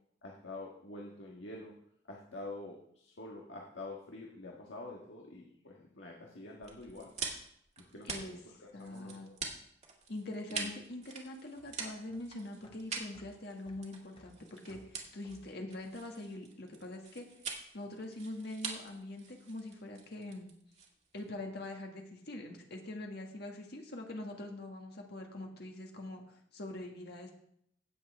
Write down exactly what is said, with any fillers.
ha estado vuelto en hielo, ha estado solo, ha estado frío, le ha pasado de todo y pues el planeta sigue andando igual. Creo que interesante, interesante lo que acabas de mencionar porque diferenciaste algo muy importante, porque tú dijiste, el planeta va a seguir, lo que pasa es que nosotros decimos medio ambiente como si fuera que el planeta va a dejar de existir, es que en realidad sí va a existir, solo que nosotros no vamos a poder, como tú dices, como sobrevivir a esto.